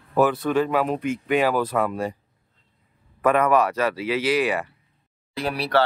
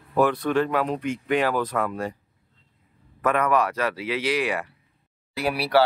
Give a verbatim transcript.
और सूरज मामू पीक पे हैं वो सामने, पर हवा चल रही है। ये है अम्मी का